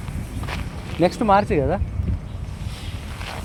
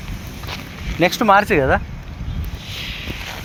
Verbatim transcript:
Next మార్చి కదా.